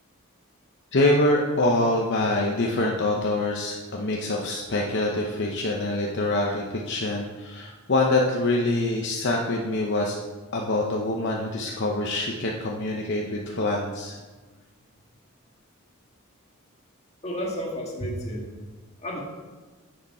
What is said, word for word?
They were all by different authors, a mix of speculative fiction and literary fiction. One that really stuck with me was about a woman who discovers she can communicate with plants. Oh, that sounds fascinating. How did